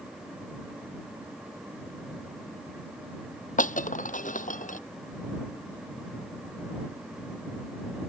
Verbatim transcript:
(no speech)